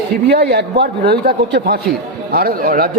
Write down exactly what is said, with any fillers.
CBI একবার বিরোধিতা করছে ফাঁসি, আর রাজ্য